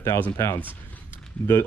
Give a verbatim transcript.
thousand pounds. The